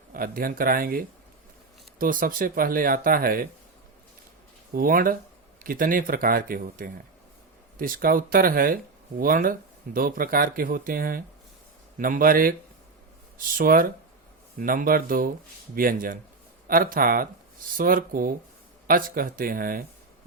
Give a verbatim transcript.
अध्ययन कराएंगे। तो सबसे पहले आता है वर्ण कितने प्रकार के होते हैं। तो इसका उत्तर है वर्ण दो प्रकार के होते हैं। नंबर एक स्वर, नंबर दो व्यंजन। अर्थात स्वर को अच कहते हैं,